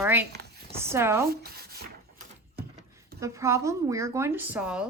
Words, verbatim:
All right, so the problem we're going to solve